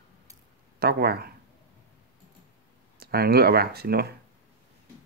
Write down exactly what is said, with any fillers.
tóc vào, à, ngựa vào, xin lỗi.